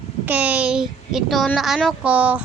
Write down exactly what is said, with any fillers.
kay ito na ano ko